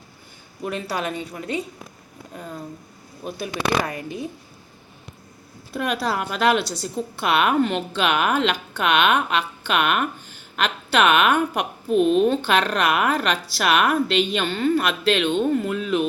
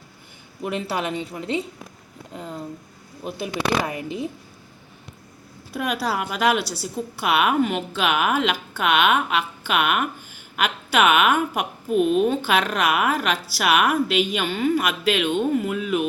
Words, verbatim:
గుణింతాలు అనేటువంటిది ఒత్తులు పెట్టి రాయండి. తర్వాత పదాలు వచ్చేసి కుక్క, మొగ్గ, లక్క, అక్క, అత్త, పప్పు, కర్ర, రచ్చ, దెయ్యం, అద్దెలు, ముళ్ళు,